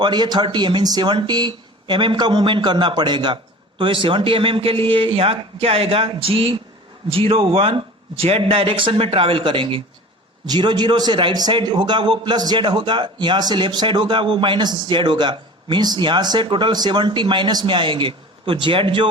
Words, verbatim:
और ये थर्टी है, मीन सेवेंटी एम एम का मूवमेंट करना पड़ेगा। तो ये सेवेंटी एम एम के लिए यहाँ क्या आएगा, जी जीरो वन जेड डायरेक्शन में ट्रैवल करेंगे। जीरो जीरो से राइट साइड होगा वो प्लस जेड होगा, यहाँ से लेफ्ट साइड होगा वो माइनस जेड होगा, मीन्स यहाँ से टोटल सेवेंटी माइनस में आएंगे। तो जेड जो